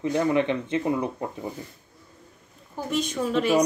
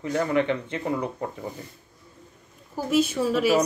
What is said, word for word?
খুলে মনে করেন যে কোনো লোক পড়তে পারবে। খুবই সুন্দর।